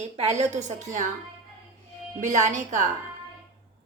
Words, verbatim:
पहले तो सखियाँ मिलाने का